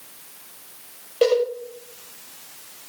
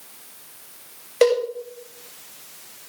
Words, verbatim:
(no speech)